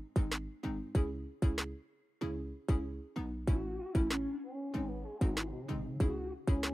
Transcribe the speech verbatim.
(no speech)